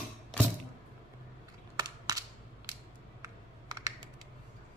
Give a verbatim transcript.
(no speech)